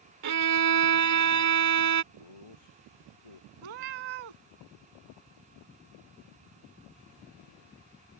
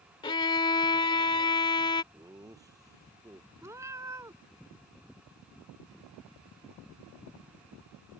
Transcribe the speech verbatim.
(no speech)